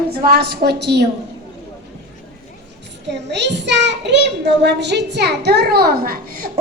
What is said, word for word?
з вас хотів. Стелися рівно вам життя дорога.